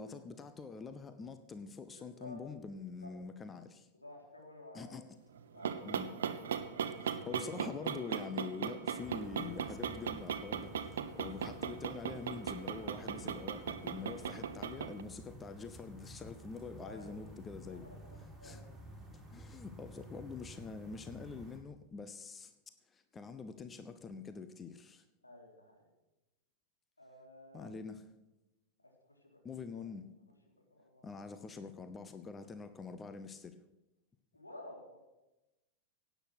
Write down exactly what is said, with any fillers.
اللقطات بتاعته اغلبها نط من فوق سونتان بومب من مكان عالي. هو بصراحة برضو يعني لا في حاجات جامدة على الحوار ده، وحتى بيتعمل عليها ميمز اللي هو واحد مثلا لما يقف في حتة عالية الموسيقى بتاعت جيف هارد تشتغل في دماغه يبقى عايز ينط كده زيه. هو بصراحة برضو مش مش هنقلل منه، بس كان عنده بوتنشال أكتر من كده بكتير. ما علينا. موفينج اون. أنا عايز أخش برقم أربعة، أفجرها تاني رقم أربعة ريمستيريو.